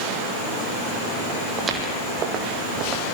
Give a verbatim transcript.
(no speech)